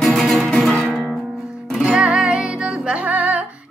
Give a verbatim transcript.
يا عيد البهاء